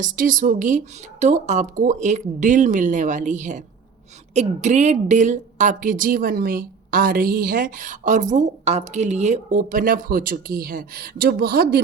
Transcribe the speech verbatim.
Justice होगी तो आपको एक डील मिलने वाली है, एक ग्रेट डील आपके जीवन में आ रही है और वो आपके लिए ओपन अप हो चुकी है। जो बहुत दिन